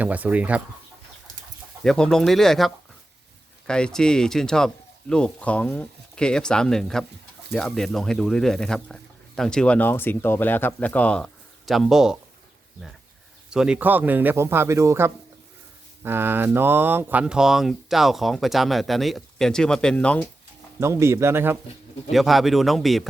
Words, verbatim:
จังหวัดสุรินทร์ครับเดี๋ยวผมลงเรื่อยๆครับใครที่ชื่นชอบลูกของ เค เอฟ สามสิบเอ็ด ครับเดี๋ยวอัปเดตลงให้ดูเรื่อยๆนะครับตั้งชื่อว่าน้องสิงโตไปแล้วครับแล้วก็จัมโบ้นะส่วนอีกคอกหนึ่งเดี๋ยวผมพาไปดูครับน้องขวัญทองเจ้าของประจำแต่นี้เปลี่ยนชื่อมาเป็นน้องน้องบีบแล้วนะครับเดี๋ยวพาไปดูน้องบีบ